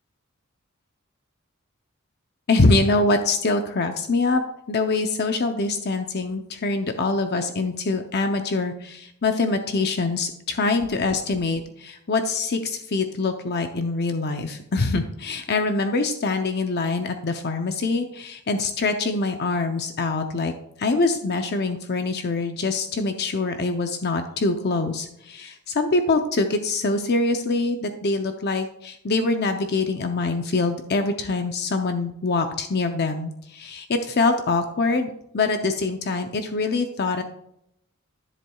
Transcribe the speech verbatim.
And you know what still cracks me up? The way social distancing turned all of us into amateur mathematicians trying to estimate what six feet looked like in real life. I remember standing in line at the pharmacy and stretching my arms out like I was measuring furniture just to make sure I was not too close. Some people took it so seriously that they looked like they were navigating a minefield every time someone walked near them. It felt awkward, but at the same time, it really thought